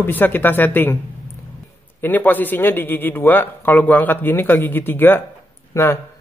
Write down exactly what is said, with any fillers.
bisa kita setting. Ini posisinya di gigi dua, kalau gua angkat gini ke gigi tiga. Nah,